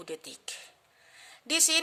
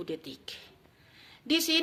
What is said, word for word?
detik. Di sini